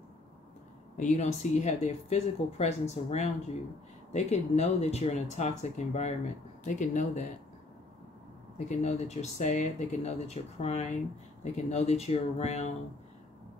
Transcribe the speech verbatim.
and you don't see you have their physical presence around you, they could know that you're in a toxic environment. They can know that. They can know that you're sad. They can know that you're crying. They can know that you're around